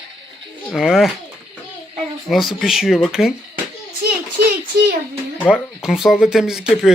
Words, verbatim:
Ah, nasıl pişiyor bakın. Çiğ çiğ çiğ yapıyor. Bak, kumsalda temizlik yapıyor.